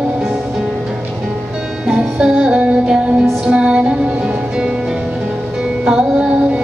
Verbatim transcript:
I fell against my neck. All